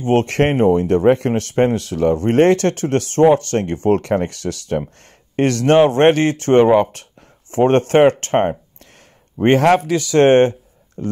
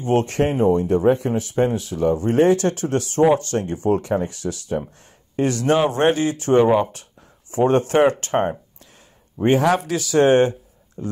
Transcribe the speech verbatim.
volcano in the Reykjanes Peninsula, related to the Svartsengi volcanic system, is now ready to erupt for the third time. We have this uh,